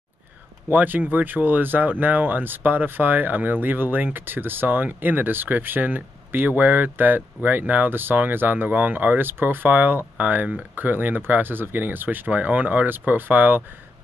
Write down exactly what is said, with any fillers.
Watching Virtual is out now on Spotify. I'm going to leave a link to the song in the description. Be aware that right now the song is on the wrong artist profile. I'm currently in the process of getting it switched to my own artist profile.